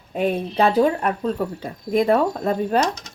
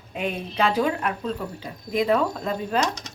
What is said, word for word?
এই গাজর আর ফুলকপিটা দিয়ে দাও লাবিবা।